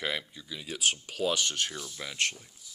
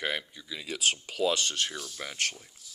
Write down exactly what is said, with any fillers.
Okay, you're going to get some pluses here eventually.